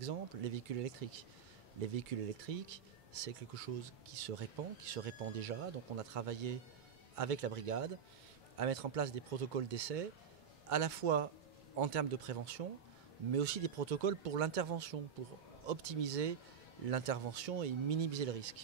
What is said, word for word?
Exemple, les véhicules électriques. Les véhicules électriques, c'est quelque chose qui se répand, qui se répand déjà. Donc on a travaillé avec la brigade à mettre en place des protocoles d'essai, à la fois en termes de prévention, mais aussi des protocoles pour l'intervention, pour optimiser l'intervention et minimiser le risque.